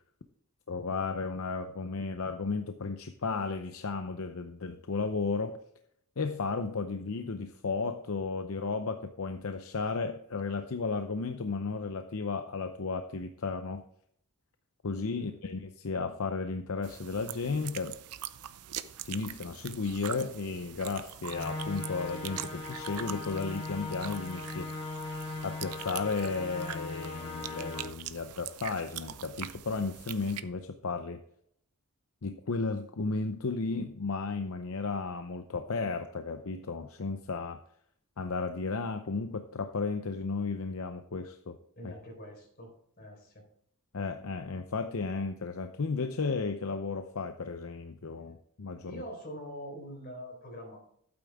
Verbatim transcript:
trovare una, come l'argomento principale, diciamo, del, del- del tuo lavoro e fare un po' di video, di foto, di roba che può interessare relativa all'argomento, ma non relativa alla tua attività, no? Così inizi a fare dell'interesse della gente, ti iniziano a seguire e grazie appunto alla gente che ti segue, dopo da lì pian piano inizi a piazzare eh, gli advertisement, capito? Però inizialmente invece parli di quell'argomento lì, ma in maniera molto aperta, capito? Senza andare a dire, ah, comunque tra parentesi noi vendiamo questo. E anche questo, eh sì. Eh, eh, infatti è interessante. Tu invece che lavoro fai, per esempio, maggiormente? Io sono un programmatore.